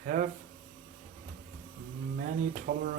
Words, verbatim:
have many tolerance